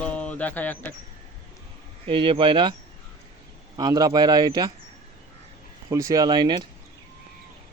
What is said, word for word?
তো দেখাই একটা, এই যে পায়রা, আন্ধ্রা পায়রা, এটা ফুলশিয়া লাইনের।